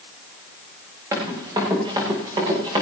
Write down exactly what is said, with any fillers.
(no speech)